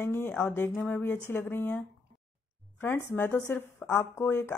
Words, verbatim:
और देखने में भी अच्छी लग रही हैं। फ्रेंड्स मैं तो सिर्फ आपको एक